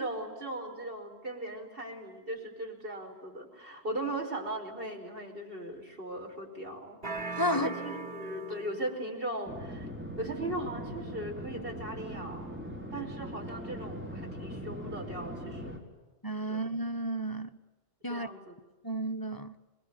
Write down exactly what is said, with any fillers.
这种这种这种跟别人猜谜，就是就是这样子的，我都没有想到你会你会就是说说雕，而且其实对有些品种，有些品种好像确实可以在家里养，但是好像这种还挺凶的雕，其实啊，要凶的。